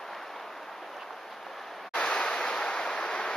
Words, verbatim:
(no speech)